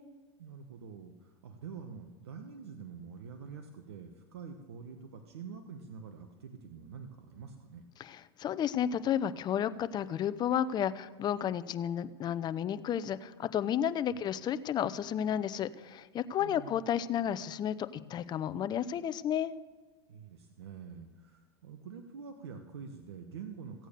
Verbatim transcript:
なるほど。あ、ではあの大人数でも盛り上がりやすくて深い交流とかチームワークにつながるアクティビティには何かありますかね？そうですね。例えば協力型グループワークや文化にちなんだミニクイズ、あとみんなでできるストレッチがおすすめなんです。役割を交代しながら進めると一体感も生まれやすいですね。いいですね。あのグループワークやクイズで言語の